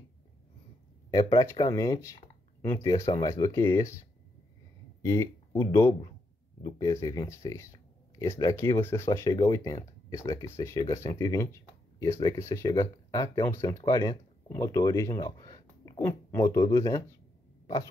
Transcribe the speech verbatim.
é praticamente um terço a mais do que esse e o dobro do P Z vinte e seis. Esse daqui você só chega a oitenta, esse daqui você chega a cento e vinte, e esse daqui você chega até um cento e quarenta com motor original. Com motor duzentos, passa